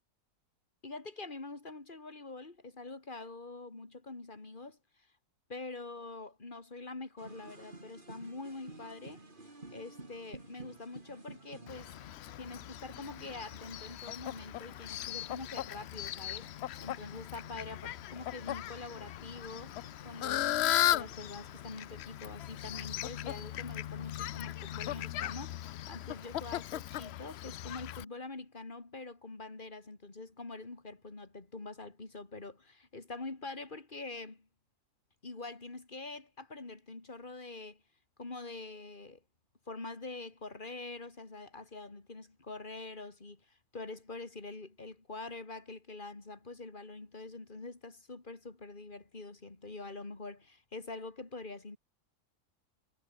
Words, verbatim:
Fíjate que a mí me gusta mucho el voleibol, es algo que hago mucho con mis amigos, pero no soy la mejor, la verdad, pero está muy, muy padre. Este, me gusta mucho porque, pues, tienes que estar como que atento en todo momento y tienes que ser como que rápido, ¿sabes? Entonces está padre, aparte como que es muy colaborativo con los, las personas que están en tu equipo, así también, pues, y algo que me gusta mucho es como el fútbol americano. Antes yo jugaba futbito, que es como el fútbol americano, pero con banderas, entonces como eres mujer, pues no te tumbas al piso, pero está muy padre porque igual tienes que aprenderte un chorro de, como de formas de correr, o sea, hacia, hacia dónde tienes que correr, o si tú eres, por decir, el, el quarterback, el que lanza, pues el balón y todo eso, entonces está súper, súper divertido, siento yo, a lo mejor es algo que podrías